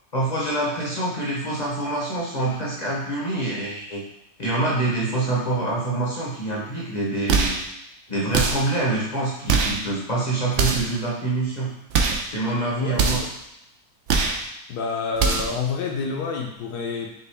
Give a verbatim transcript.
Parfois, j'ai l'impression que les fausses informations sont presque impunies et, et, et on a des, des fausses info- informations qui impliquent des, des, des vrais problèmes et je pense qu'ils qu'ils peuvent passer chacun ce jeu d'attribution. C'est mon avis à moi. Ouais. Bah, en vrai, des lois, ils pourraient